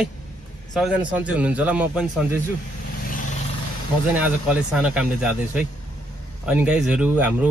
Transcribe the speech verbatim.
सबैजना सन्चै हुनुहुन्छ होला, म पनि सन्चै छु। म चाहिँ आज कलेज सानो कामले जाँदैछु है। अनि गाइजहरु हाम्रो